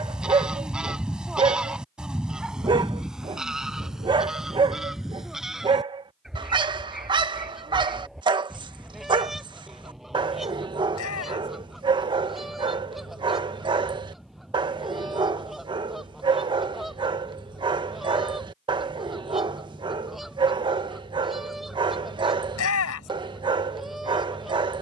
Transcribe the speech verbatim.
(no speech)